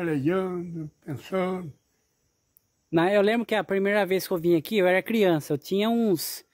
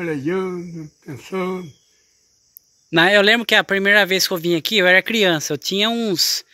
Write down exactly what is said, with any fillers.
Planejando, pensando. Não, eu lembro que a primeira vez que eu vim aqui, eu era criança, eu tinha uns